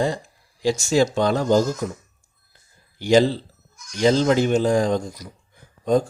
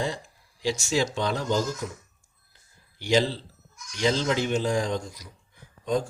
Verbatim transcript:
ஹெச்சிஎஃப்பால் வகுக்கணும். L L வடிவில் வகுக்கணும். வகுக்க